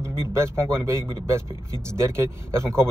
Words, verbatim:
can be the best point guard in the N B A. He can be the best pick. If he's just dedicated, that's when Kobe